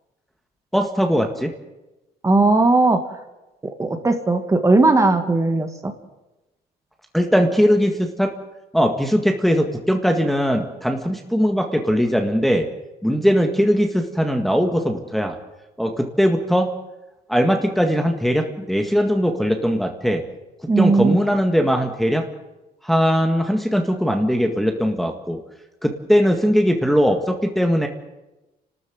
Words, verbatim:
버스 타고 갔지? 어, 어, 어땠어? 그 얼마나 걸렸어? 일단 키르기스스탄, 어, 비슈케크에서 국경까지는 단 삼십 분밖에 걸리지 않는데 문제는 키르기스스탄을 나오고서부터야. 어, 그때부터 알마티까지는 한 대략 네 시간 정도 걸렸던 것 같아. 국경 음, 검문하는 데만 한 대략 한 1시간 조금 안 되게 걸렸던 것 같고 그때는 승객이 별로 없었기 때문에